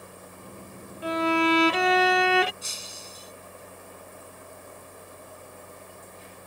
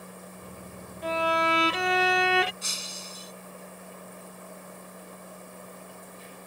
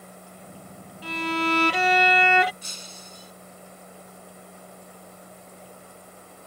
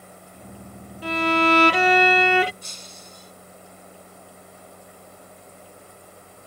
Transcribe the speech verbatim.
(no speech)